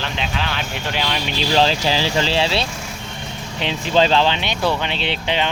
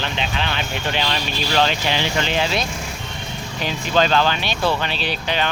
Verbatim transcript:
দেখালাম। আর ভেতরে আমার মিনি ব্লগের চ্যানেলে চলে যাবে ফেন্সি বয় বাবানে, তো ওখানে গিয়ে দেখতে হবে